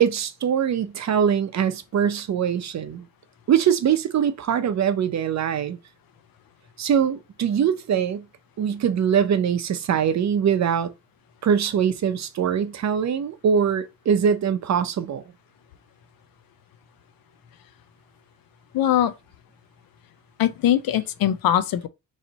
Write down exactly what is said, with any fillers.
It's storytelling as persuasion, which is basically part of everyday life. So, do you think we could live in a society without persuasive storytelling, or is it impossible? Well, I think it's impossible